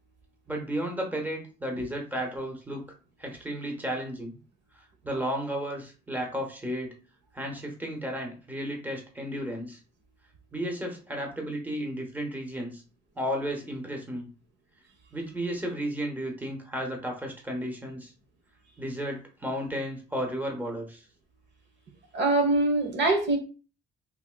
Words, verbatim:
But beyond the parade, the desert patrols look extremely challenging. The long hours, lack of shade, and shifting terrain really test endurance. B S F's adaptability in different regions always impress me. Which B S F region do you think has the toughest conditions? Desert, mountains, or river borders? Um, I feel